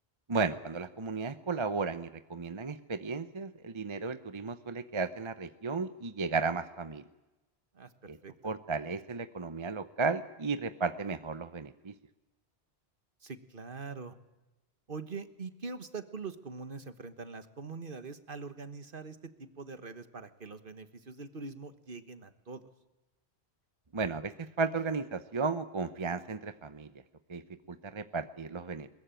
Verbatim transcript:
Bueno, cuando las comunidades colaboran y recomiendan experiencias, el dinero del turismo suele quedarse en la región y llegar a más familias. Ah, es Esto perfecto. fortalece la economía local y reparte mejor los beneficios. Sí, claro. Oye, ¿y qué obstáculos comunes enfrentan las comunidades al organizar este tipo de redes para que los beneficios del turismo lleguen a todos? Bueno, a veces falta organización o confianza entre familias, lo que dificulta repartir los beneficios.